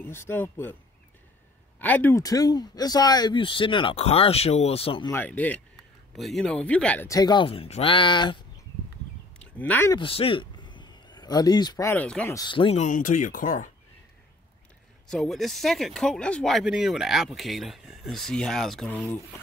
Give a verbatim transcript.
and stuff, but I do too. It's alright if you sitting at a car show or something like that. But, you know, if you got to take off and drive, ninety percent of these products going to sling on to your car. So with this second coat, let's wipe it in with an applicator and see how it's going to look.